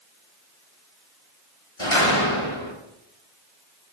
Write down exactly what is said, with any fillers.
(no speech)